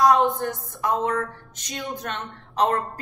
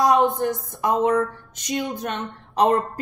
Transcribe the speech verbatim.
houses, our children, our